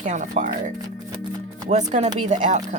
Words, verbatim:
counterpart. What's going to be the outcome?